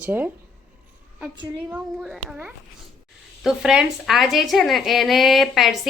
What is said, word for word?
છે એકચ્યુઅલીમાં હું હવે તો ફ્રેન્ડ્સ આ જે છે ને એને પેટ્સી